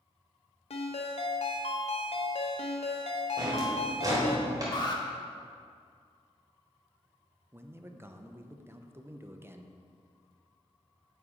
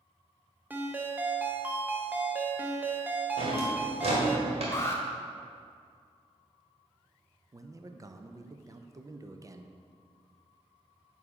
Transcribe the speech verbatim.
When they were gone, we looked out the window again.